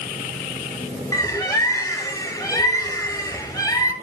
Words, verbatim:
(no speech)